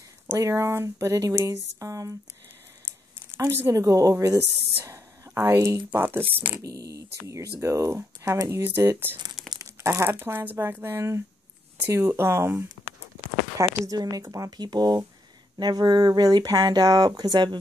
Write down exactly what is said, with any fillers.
later on. But anyways, um, I'm just going to go over this. I bought this maybe two years ago. Haven't used it. I had plans back then to um, practice doing makeup on people. Never really panned out because I've